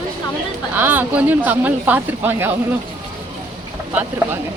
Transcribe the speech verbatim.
ஆ கொஞ்சம் கம்மல் பார்த்துருப்பாங்க, அவங்களும் பார்த்துருப்பாங்க.